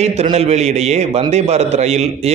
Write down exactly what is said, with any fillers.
திருநெல்வேலி இடையே வந்தே பாரத் ரயில்